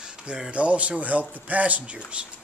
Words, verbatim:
but it also helped the passengers.